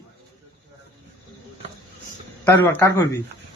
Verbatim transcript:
তার কার করবি?